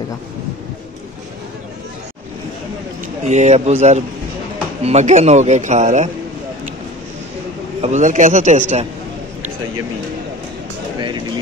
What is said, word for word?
ये अबू ज़र मगन हो गए खा रहा है। अबू ज़र कैसा टेस्ट है? सही है।